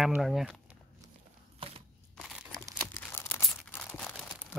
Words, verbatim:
rồi nha.